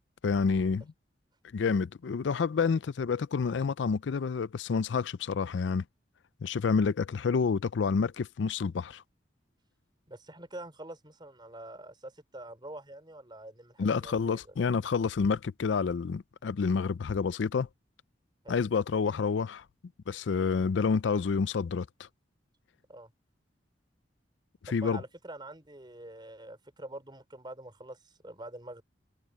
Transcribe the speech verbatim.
فيعني جامد. لو حابب بقى إن انت تبقى تاكل من اي مطعم وكده، ب- بس ما انصحكش بصراحة يعني. الشيف يعمل لك اكل حلو وتاكله على المركب في نص البحر. بس احنا كده هنخلص مثلا على الساعة ستة هنروح يعني، ولا نعمل حاجة لا تخلص هناك؟ يعني، تخلص المركب كده على ال... قبل المغرب بحاجة بسيطة. عايز حلو. بقى تروح روح. بس آه، ده لو انت عاوزه يوم صدرت. اه. في طب برضه. على فكرة أنا عندي فكرة برضو، ممكن بعد ما نخلص بعد المغرب